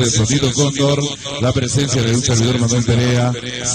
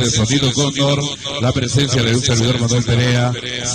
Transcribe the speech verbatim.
de Sonido Cóndor, la presencia de un servidor Manuel Perea.